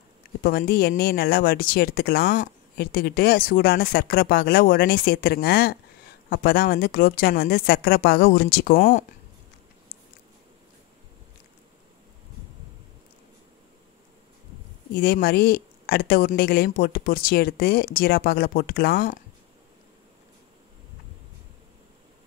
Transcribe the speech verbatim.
இப்போ வந்து எண்ணெயை நல்லா வடித்து எடுத்துக்கலாம். எடுத்துக்கிட்டு சூடான சர்க்கரை பாகில் உடனே சேர்த்துருங்க. அப்போ தான் வந்து குலோப்ஜான் வந்து சர்க்கரை பாகை உறிஞ்சிக்கும். இதே மாதிரி அடுத்த உருண்டைகளையும் போட்டு பொரிச்சு எடுத்து ஜீரா பாகில் போட்டுக்கலாம்.